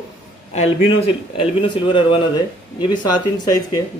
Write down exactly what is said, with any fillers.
Albino सिल, albino silver अरवानाज है, ये भी सात इंच साइज के।